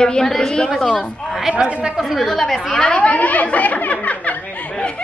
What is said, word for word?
¡Qué bien rico! Ay, pues que está cocinando la vecina diferente.